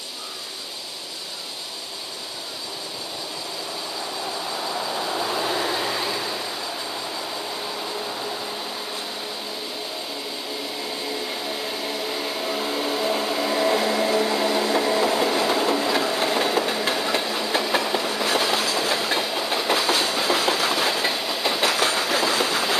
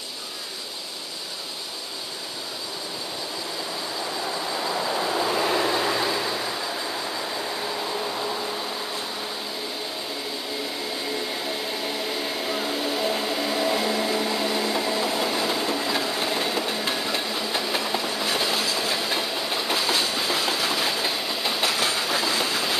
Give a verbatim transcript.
(no speech)